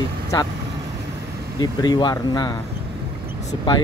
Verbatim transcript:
cat, diberi warna supaya